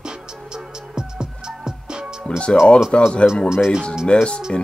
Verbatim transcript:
But it said all the fountains of heaven were made as nests in